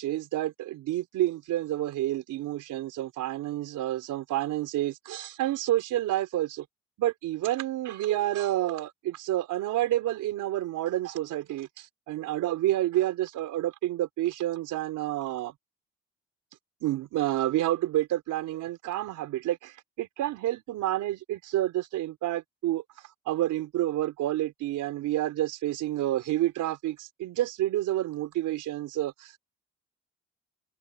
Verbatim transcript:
changes that deeply influence our health, emotions, some finance, uh, some finances, and social life also. But even we are, uh, it's uh, unavoidable in our modern society, and ado- we are we are just uh, adopting the patience and. Uh, mm, uh, we have to better planning and calm habit like it can help to manage its uh, just impact to our improve our quality, and we are just facing uh, heavy traffics, it just reduce our motivations, uh,